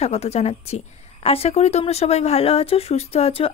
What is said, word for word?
স্বাগত জানাচ্ছি। আশা করি তোমরা সবাই ভালো আছো, সুস্থ আছো।